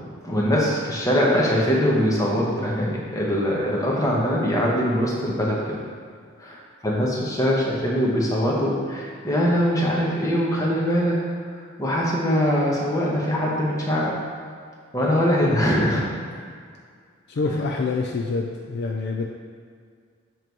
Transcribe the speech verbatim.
والناس في الشارع بقى شايفيني وبيصوتوا، يعني ال القطر عندنا بيعدّي من وسط البلد كده، فالناس في الشارع شايفيني وبيصوتوا، يا مش عارف إيه وخلّي بالك وحاسب يا سواق ده في حد متشعلق، وأنا ولا هنا. شوف أحلى إشي جد يعني بت